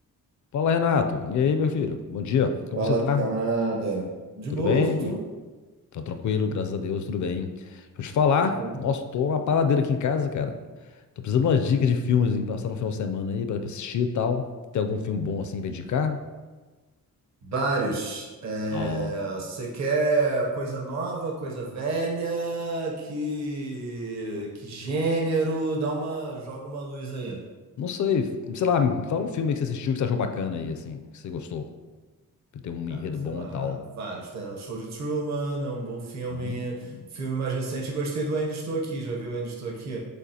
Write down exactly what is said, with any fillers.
Fala, Renato. E aí, meu filho? Bom dia. Como você Fala, tá? camarada. De Tudo boa, e bem? tu? Tô tranquilo, graças a Deus, tudo bem. Deixa eu te falar, nossa, tô uma paradeira aqui em casa, cara. Tô precisando de umas dicas de filmes assim, pra passar no final de semana aí, pra assistir e tal. Tem algum filme bom assim pra indicar? Vários. É, Ó, você quer coisa nova, coisa velha? Que, que gênero? Dá uma, joga uma luz aí. não sei, sei lá, fala um filme que você assistiu que você achou bacana aí, assim, que você gostou. Que tem um Ah, enredo sei bom e lá, tal. vários. Tem o Show de Truman, é um bom filme. Filme mais recente, gostei do Ainda Estou Aqui. Já viu Ainda Estou Aqui?